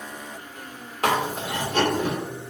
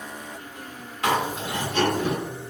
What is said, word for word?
(no speech)